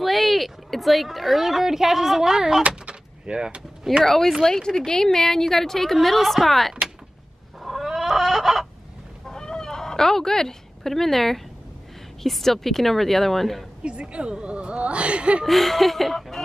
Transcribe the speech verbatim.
Late. It's like the early bird catches the worm. Yeah. You're always late to the game, man. You gotta take a middle spot. Oh, good. Put him in there. He's still peeking over the other one. Yeah. He's like, oh.